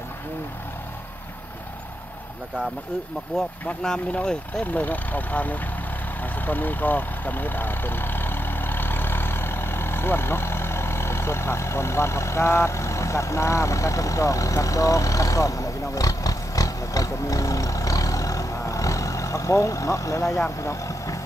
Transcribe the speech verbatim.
แล้วก็มักอึมักบวบมักน้ำพี่น้องเอ้ยเต็มเลยเนาะออกทางนี้ตอนนี้ก็จะมาเฮ็ดเป็นส่วนเนาะเป็นส่วนผักบนวันผักกาดผักกาดหน้าผักกาดจอมจองผักกาดดอกผักกาดก้อนอะไรพี่น้องเอ้ยแล้วก็จะมีผักบงเนาะหลายๆอย่างพี่น้อง